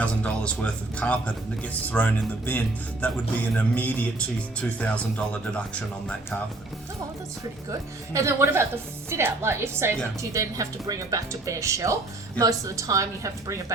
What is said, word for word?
thousand dollars worth of carpet and it gets thrown in the bin, that would be an immediate two thousand dollars deduction on that carpet. Oh, that's pretty good. Yeah. And then what about the fit out? Like if say yeah. that you then have to bring it back to bare shell, yeah. most of the time you have to bring it back